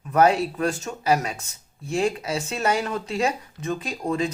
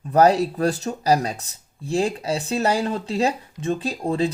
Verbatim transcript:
y equals to M x. ये एक ऐसी लाइन होती है जो कि ओरिजिन